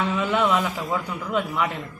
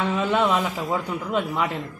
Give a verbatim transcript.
దానివల్ల వాళ్ళ కొడుతుంటారు, అది మాట వినరు.